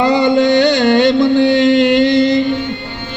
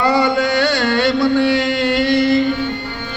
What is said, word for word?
આલે મને